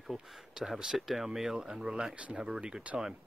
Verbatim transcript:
people to have a sit-down meal and relax and have a really good time.